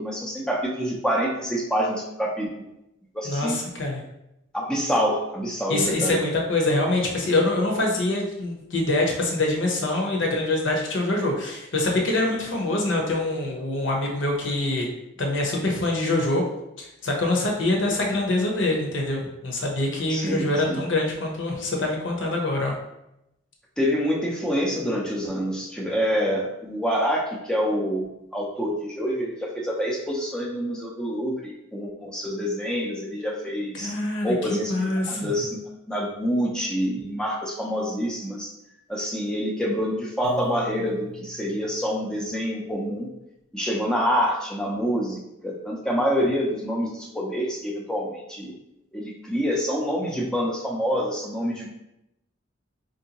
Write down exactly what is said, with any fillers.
mas são cem capítulos de quarenta e seis páginas por capítulo. Assim, nossa, cara. Abissal, abissal. Isso, isso é muita coisa, realmente. Tipo assim, eu, não, eu não fazia ideia tipo assim, da dimensão e da grandiosidade que tinha o Jojo. Eu sabia que ele era muito famoso, né? Eu tenho um, um amigo meu que também é super fã de Jojo, só que eu não sabia dessa grandeza dele, entendeu? Não sabia que sim, o Jojo era tão grande quanto você tá me contando agora, ó. Teve muita influência durante os anos. É, o Araki, que é o autor de Jojo, ele já fez até exposições no Museu do Louvre com, com seus desenhos, ele já fez cara, roupas inspiradas na Gucci, em marcas famosíssimas. Assim, ele quebrou de fato a barreira do que seria só um desenho comum e chegou na arte, na música, tanto que a maioria dos nomes dos poderes que eventualmente ele cria são nomes de bandas famosas, são nomes de